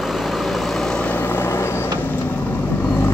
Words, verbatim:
(no speech)